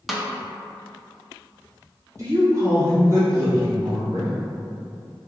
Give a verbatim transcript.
Do you call him good-looking, Margaret?